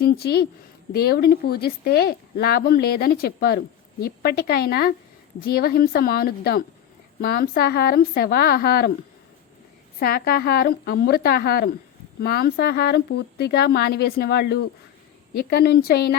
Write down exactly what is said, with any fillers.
చించి దేవుడిని పూజిస్తే లాభం లేదని చెప్పారు. ఇప్పటికైనా జీవహింస మానుద్దాం. మాంసాహారం శవాహారం, శాకాహారం అమృతాహారం. మాంసాహారం పూర్తిగా మానివేసిన వాళ్ళు ఇక నుంచైనా